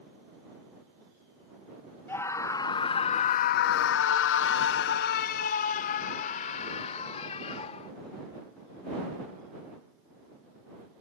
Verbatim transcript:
(no speech)